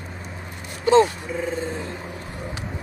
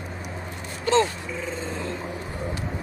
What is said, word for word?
Bro.